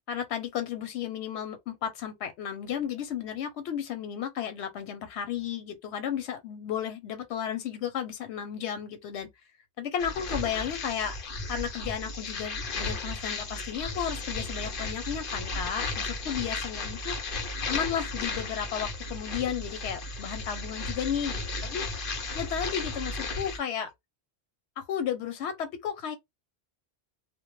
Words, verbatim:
Karena tadi kontribusinya minimal empat sampai enam jam, jadi sebenarnya aku tuh bisa minimal kayak delapan jam per hari gitu, kadang bisa boleh dapat toleransi juga Kak, bisa enam jam gitu dan tapi kan aku kebayangnya kayak karena kerjaan aku juga dengan penghasilan nggak pasti ini, aku harus kerja sebanyak-banyaknya kan Kak, maksudku biar seenggaknya tuh aman lah di beberapa waktu kemudian, jadi kayak bahan tabungan juga nih gitu. Tapi ya tadi gitu, maksudku kayak aku udah berusaha tapi kok kayak